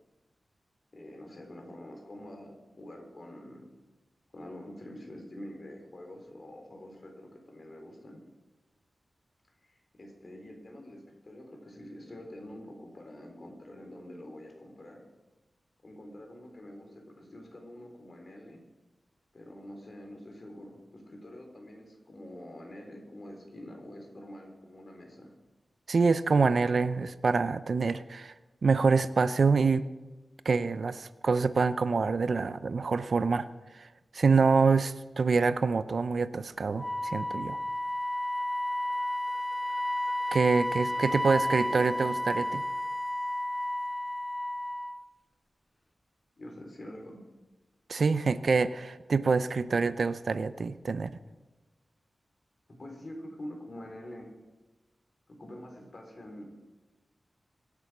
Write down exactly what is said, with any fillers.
eh, no sé, de una forma más cómoda, jugar con, con algún servicio de streaming de juegos o juegos retro que también me gustan. Este, y el tema del escritorio creo que sí estoy batallando un poco para encontrar en dónde lo voy a comprar. O encontrar uno que me guste, porque estoy buscando uno como en L, pero no sé, no estoy seguro. ¿Tu escritorio también es como en L, como de esquina, o es normal, como una mesa? Sí, es como en L, es para tener mejor espacio y que las cosas se puedan acomodar de la, de mejor forma. Si no estuviera como todo muy atascado, siento yo. ¿Qué, qué, qué tipo de escritorio te gustaría a ti? ¿Ibas a decir algo? Sí, ¿qué tipo de escritorio te gustaría a ti tener? Pues sí, yo creo que uno como en L, que ocupe más espacio en,